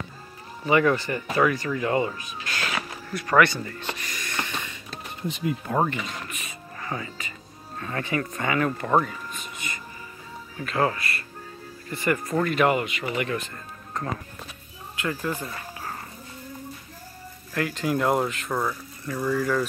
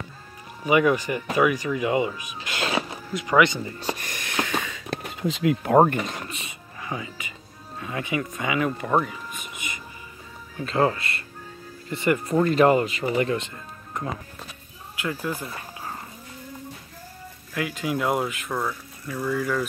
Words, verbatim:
Lego set, thirty-three dollars. Who's pricing these? It's supposed to be bargains. Right. I can't find no bargains. Oh my gosh. It said forty dollars for a Lego set. Come on. Check this out. eighteen dollars for Naruto